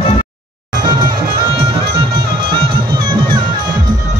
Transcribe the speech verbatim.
(no speech)